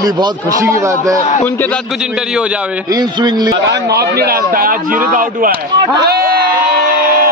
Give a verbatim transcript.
बहुत खुशी की बात है उनके साथ कुछ इंटरव्यू हो जावे इन स्विंगली नॉक नहीं डालता, जीरो आउट हुआ है।